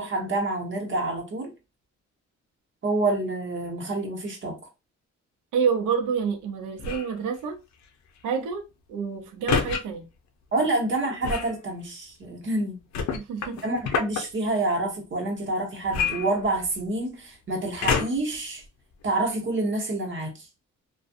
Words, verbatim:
نروح على الجامعة ونرجع على طول هو اللي مخلي مفيش طاقة. ايوه برضه يعني مدرسين المدرسة حاجة وفي الجامعة حاجة تانية. اه لا الجامعة حاجة تالتة مش تانية. الجامعة محدش فيها يعرفك ولا انت تعرفي حد، واربع سنين ما تلحقيش تعرفي كل الناس اللي معاكي.